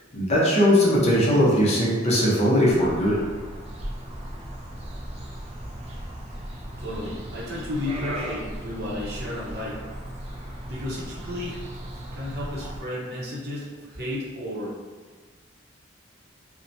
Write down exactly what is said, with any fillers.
That shows the potential of using visibility for good. Totally. I try to be careful with what I share online because each click can help spread messages of hate or